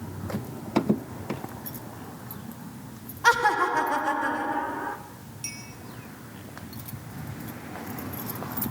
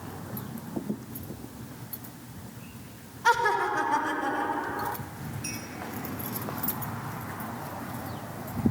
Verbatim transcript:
(no speech)